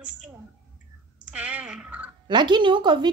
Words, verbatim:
Lakini huko